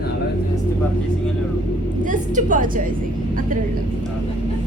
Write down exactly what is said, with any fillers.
Just purchasing അത്രേ ഉള്ളൂ.